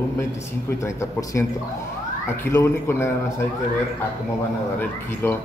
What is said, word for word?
un veinticinco y treinta por ciento. Aquí lo único nada más hay que ver a cómo van a dar el kilo